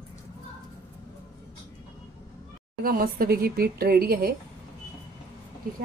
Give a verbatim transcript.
बघा मस्तपैकी पीठ रेडी आहे. ठीक आहे.